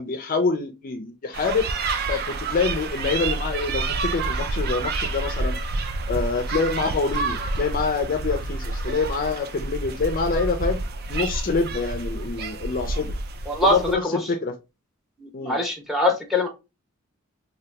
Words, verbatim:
بيحاول يحارب، فكنت تلاقي اللعيبه اللي معاه ايه، لو تفتكر في الماتش زي الماتش ده مثلا آه تلاقي معاه باولينيو، تلاقي معاه جابريال خيسوس، تلاقي معاه فيرمينيو، تلاقي معاه لعيبه فاهم نص لب يعني اللي اقصده. والله صديقي بص الفكره معلش انت لو عايز تتكلم